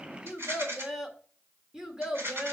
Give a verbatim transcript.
You go, girl. You go, girl.